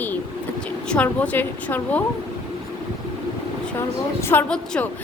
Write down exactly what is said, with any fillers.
সর্বোচ্চ সর্ব সর্ব সর্বোচ্চ